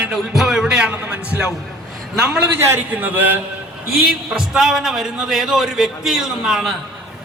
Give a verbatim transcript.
ഉത്ഭവം എവിടെയാണെന്ന് മനസ്സിലാവും. നമ്മൾ വിചാരിക്കുന്നത് ഈ പ്രസ്താവന വരുന്നത് ഏതോ ഒരു വ്യക്തിയിൽ നിന്നാണ്,